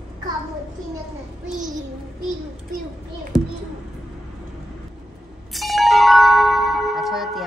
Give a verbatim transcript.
Có một tí nữa là piu piu piu piu piu.